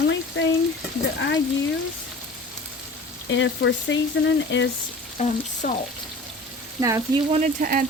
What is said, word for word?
The only thing that I use is for seasoning is um, salt. Now, if you wanted to add